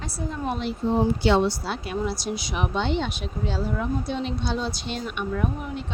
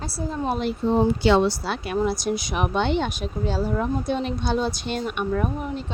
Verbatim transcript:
আসসালামু আলাইকুম, কি অবস্থা, কেমন আছেন সবাই? আশা করি আল্লাহর রহমতে অনেক ভালো আছেন। আমরাও অনেক